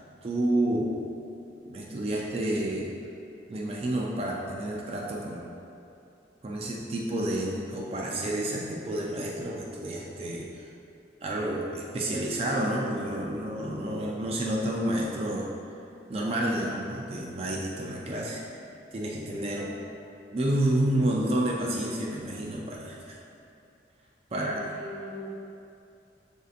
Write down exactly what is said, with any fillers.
Tú estudiaste, me imagino, para tener trato con, con ese tipo de, o para ser ese tipo de maestro, estudiaste algo especializado, ¿no? Porque no, no, no se nota un maestro normal, digamos, ¿no? Que va y dicta una clase. Tienes que tener un montón de paciencia, me imagino, para, para